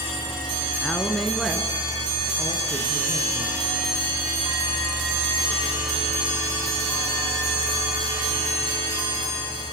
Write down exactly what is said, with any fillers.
Arrow main left, all straight to the paint point.